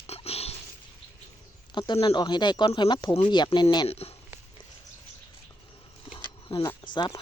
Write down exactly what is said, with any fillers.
เอาต้นนั้นออกให้ได้ก้อนค่อยมาถมเหยียบแน่นๆนั่นแหละซับ